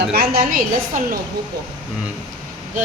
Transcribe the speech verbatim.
કાંદા નહીં, લસણનો ભૂકો.